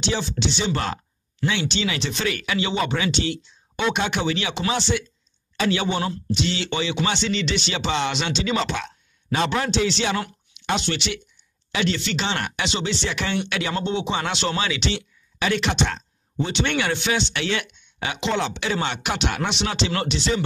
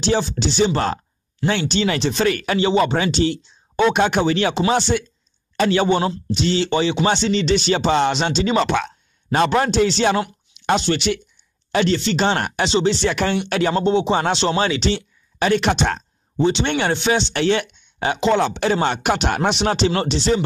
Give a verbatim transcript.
twentieth December nineteen ninety-three and yawa branti o kaka weni akumase and yawono ji oye kumase ni desia pa zantini mapa na branti isi ano aswechi edi efi Ghana eso besi akan edi amabobo kwa na so mani ti edi kata wetumi nya the first eye uh, call up edema kata national team no December